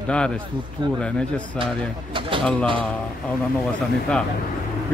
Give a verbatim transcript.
dare strutture necessarie alla, a una nuova sanità.